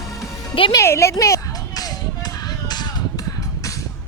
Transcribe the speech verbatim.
Give me, let me.